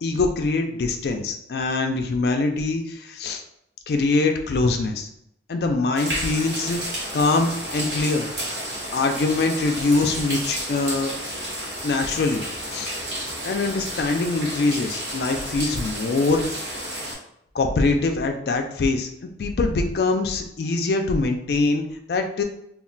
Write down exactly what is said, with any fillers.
ego create distance and humanity create closeness, and the mind feels calm and clear. Argument reduce nat- uh, naturally, and understanding increases. Life feels more cooperative at that phase, and people becomes easier to maintain that